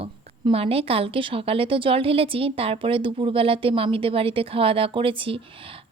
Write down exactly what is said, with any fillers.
মানে কালকে সকালে তো জল ঢেলেছি, তারপরে দুপুরবেলাতে মামিদের বাড়িতে খাওয়া দাওয়া করেছি।